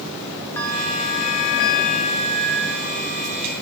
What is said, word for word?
(no speech)